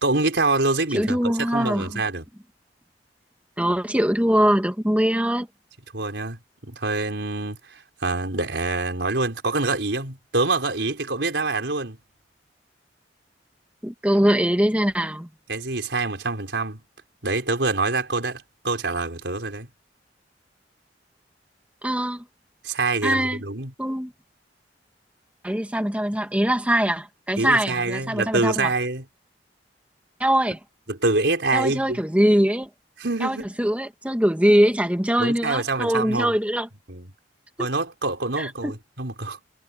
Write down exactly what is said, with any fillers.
Cậu nghĩ theo logic bình Chịu thường cậu thua. sẽ không bao giờ ra được. Tớ chịu thua, tớ không biết. Chịu thua nhá. Thôi, à, để nói luôn, có cần gợi ý không? Tớ mà gợi ý thì cậu biết đáp án luôn. Cậu gợi ý đi xem nào. Cái gì sai một trăm phần trăm? Đấy, tớ vừa nói ra câu đã, câu trả lời của tớ rồi đấy. À, Sai thì làm gì ai đúng. không, cái gì sai một trăm phần trăm, ý là sai à, cái Ý là sai à, sai là đấy, sai một là trăm phần từ trăm à? sai đấy. Eo ơi, Là từ eo ơi, chơi sai. kiểu gì ấy. Eo ơi, thật sự ấy, chơi kiểu gì ấy, chả thèm chơi Đúng, sai một nữa, trăm phần thôi trăm không thôi. chơi nữa đâu. Ừ. Thôi nốt, cậu cậu nốt một câu, nốt một câu.